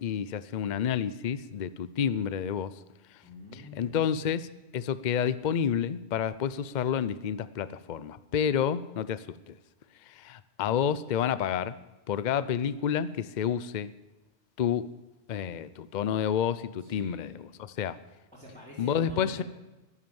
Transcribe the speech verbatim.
y se hace un análisis de tu timbre de voz. Entonces, eso queda disponible para después usarlo en distintas plataformas. Pero no te asustes. A vos te van a pagar por cada película que se use tu, eh, tu tono de voz y tu timbre de voz. O sea, o sea vos después...